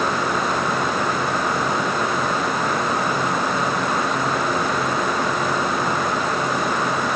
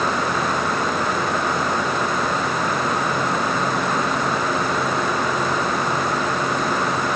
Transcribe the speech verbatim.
(no speech)